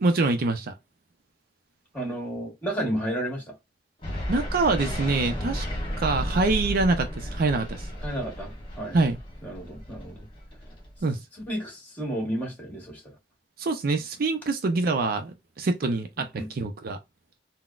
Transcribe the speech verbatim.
もちろん行きました。あの、中にも入られました？中はですね、確か入らなかったです。入らなかったです。入らなかった。はい。はい。なるほど、なるほど。そうです。スフィンクスも見ましたよね、そしたら。そうですね。スフィンクスとギザはセットにあった記憶が。